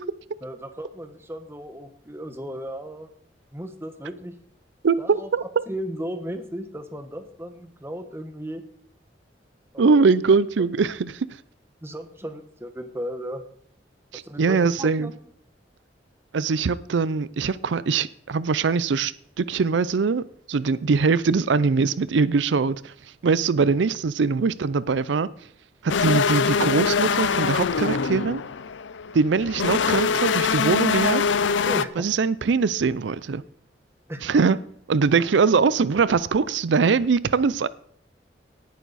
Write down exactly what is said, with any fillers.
Da, da fragt man sich schon so, so, ja, muss das wirklich darauf abzielen, so mäßig, dass man das dann klaut irgendwie? Oh mein Gott, Junge. Das ist schon, schon witzig auf jeden Fall, ja. Hast du den Ja, ja, Film safe. geguckt? Also ich habe dann, ich habe ich habe wahrscheinlich so stückchenweise so den, die Hälfte des Animes mit ihr geschaut. Weißt du, bei der nächsten Szene, wo ich dann dabei war, hat die, die, die Großmutter von der Hauptcharakterin den männlichen Hauptcharakter durch die Wohnung gejagt, weil sie seinen Penis sehen wollte. Und dann denke ich mir also auch so, Bruder, was guckst du da? Hä, wie kann das sein?